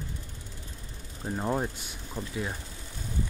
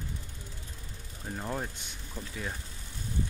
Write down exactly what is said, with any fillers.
Genau, jetzt kommt der